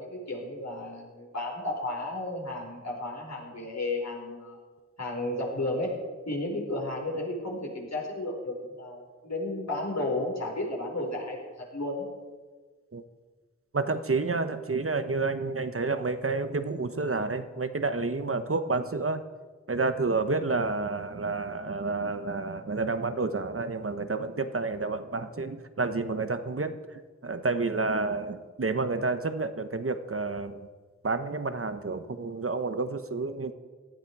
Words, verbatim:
cái kiểu như là bán tạp hóa, hàng tạp hóa, hàng vỉa hè, hàng ờ, hàng dọc đường ấy, thì những cái cửa hàng như thế thì không thể kiểm tra chất lượng được, là đến bán đồ cũng chả biết là bán đồ giả hay đồ thật luôn ấy. Mà thậm chí nha, thậm chí là như anh anh thấy là mấy cái cái vụ sữa giả đây, mấy cái đại lý mà thuốc bán sữa ấy, người ta thừa biết là là là, là người ta đang bán đồ giả ra, nhưng mà người ta vẫn tiếp tay, người ta vẫn bán chứ làm gì mà người ta không biết. Ờ, tại vì là để mà người ta chấp nhận được cái việc ờ, bán những cái mặt hàng kiểu không rõ nguồn gốc xuất xứ như